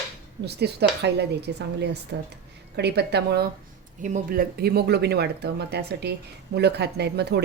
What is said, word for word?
नुसतेसुद्धा खायला द्यायचे, चांगले असतात. कढीपत्तामुळं हिमोग्लो हिमोग्लोबिन वाढतं, मग त्यासाठी मुलं खात नाहीत, मग थोडे